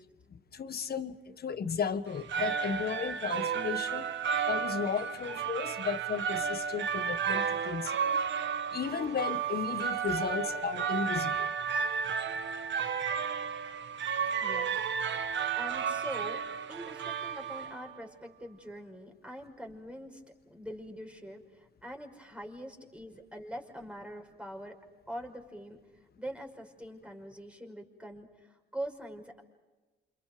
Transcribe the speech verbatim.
through some through example that enduring transformation comes not from force but from persistent commitment to principle, even when immediate results are invisible. Yes. And so, in reflecting upon our respective journey, I am convinced the leadership and its highest is a less a matter of power or the fame than a sustained conversation with con- co-signs